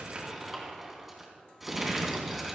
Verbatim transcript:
(no speech)